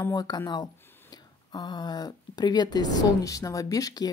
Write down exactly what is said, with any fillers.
на мой канал. Привет из солнечного Бишкека.